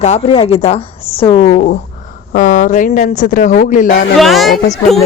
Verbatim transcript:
ಗಾಬರಿ ಆಗಿದ್ದ. So rain dance ಹತ್ರ ಹೋಗಲಿಲ್ಲ, ನಾನು ವಾಪಸ್ ಬಂದೆ.